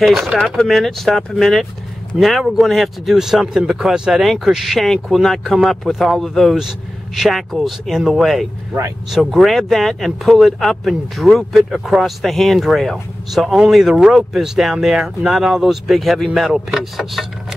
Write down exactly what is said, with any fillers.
Okay, stop a minute, stop a minute. Now we're going to have to do something because that anchor shank will not come up with all of those shackles in the way. Right. So grab that and pull it up and droop it across the handrail. So only the rope is down there, not all those big heavy metal pieces.